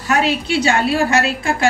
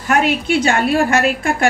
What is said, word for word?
हर एक की जाली और हर एक का